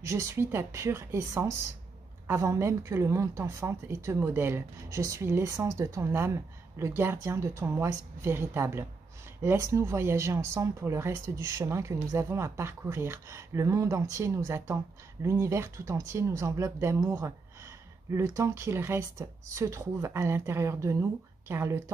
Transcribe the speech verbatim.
Je suis ta pure essence, avant même que le monde t'enfante et te modèle. Je suis l'essence de ton âme, le gardien de ton moi véritable. Laisse-nous voyager ensemble pour le reste du chemin que nous avons à parcourir. Le monde entier nous attend, l'univers tout entier nous enveloppe d'amour. Le temps qu'il reste se trouve à l'intérieur de nous, car le temps